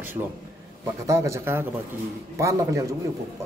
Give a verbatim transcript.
Slom. Ba kata ka jaka ka ba ki pan na kan yang jung ni